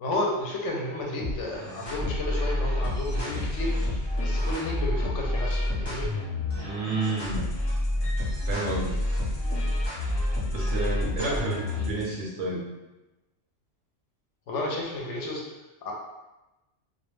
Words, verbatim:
ما هو الفكرة إن ريال مدريد عندهم مشكلة شوية إن هم عندهم نجوم كتير، بس كل نجم بيفكر في نفسه. امم فاهم قصدك. بس يعني ايه رايك في فينيسيوس طيب؟ والله أنا شايف إن فينيسيوس ع-